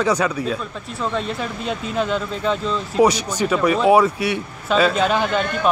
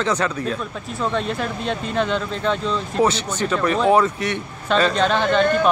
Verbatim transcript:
का सेट दिया है, पच्चीस सौ का ये सेट दिया, तीन हजार रुपए का जो सीट और इसकी साढ़े ग्यारह हजार की